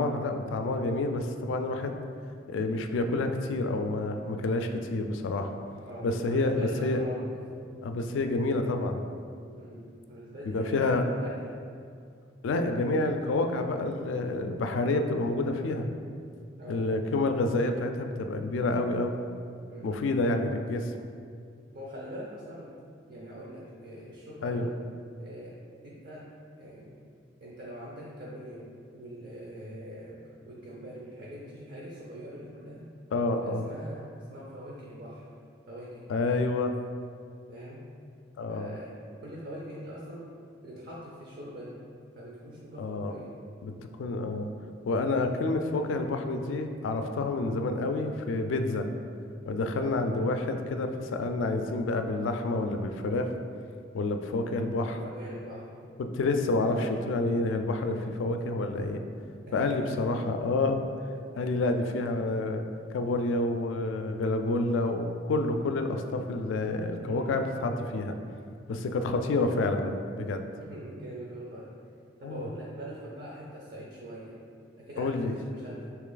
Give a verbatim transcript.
طعمها جميل، بس طبعا الواحد مش بياكلها كتير او ما ما كلهاش كتير بصراحه. بس هي بس هي آه، بس هي جميله طبعا. بيبقى فيها، لا، جميع القواقع بقى ال- البحريه بتبقى موجوده فيها. القيمه الغذائيه بتاعتها بتبقى كبيره قوي قوي، مفيده يعني للجسم. ما هو خلي بالك مثلا، يعني هقول لك آه، الشوربه، ايوه. آه، بتبقى يعني، انت لو عندك الكابوريا وال آه، والجمبري والحاجات دي، الحاجات الصغيره دي كلها اه بيبقى اه. اسمها اسمها فواكه البحر، فواكه البحر، ايوه. فاهم؟ اه فكل الفواكه دي اصلا بتتحط في الشوربه دي، فبتكون شوربه اه. فواكهيه. بتكون اه. وانا كلمة فواكه البحر دي عرفتها من زمان قوي في بيتزا. دخلنا عند واحد كده فسألنا عايزين بقى باللحمة ولا بالفراخ ولا بفواكه البحر. فواكه البحر. كنت لسه ما اعرفش، قلت له يعني ايه البحر فيه فواكه ولا ايه؟ فقال لي بصراحة اه، قال لي لا دي فيها كابوريا وجلاجولا وكله كل الاصناف ال- الكواكب بتتحط فيها. بس كانت خطيرة فعلا بجد. جامد والله. طب اقول لك بقى، ندخل بقى حته الصعيد شويه، اكيد قول عارف لي. المحشي المشلتت.